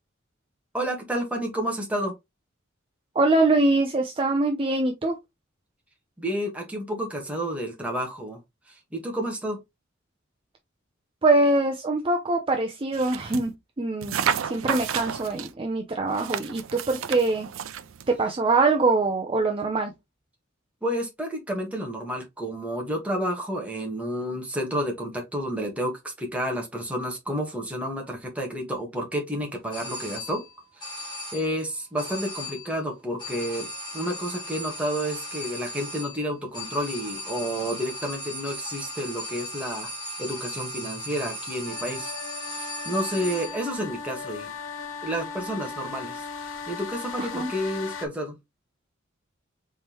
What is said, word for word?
Hola, ¿qué tal, Fanny? ¿Cómo has estado? Hola Luis, estaba muy bien. ¿Y tú? Bien, aquí un poco cansado del trabajo. ¿Y tú cómo has estado? Pues un poco parecido. Mm, Siempre me canso en, en mi trabajo. ¿Y tú por qué te pasó algo o, o lo normal? Pues prácticamente lo normal, como yo trabajo en un centro de contacto donde le tengo que explicar a las personas cómo funciona una tarjeta de crédito o por qué tiene que pagar lo que gastó. Es bastante complicado porque una cosa que he notado es que la gente no tiene autocontrol y o directamente no existe lo que es la educación financiera aquí en mi país. No sé, eso es en mi caso y las personas normales. ¿Y en tu caso, Fanny, por Ajá. qué es cansado?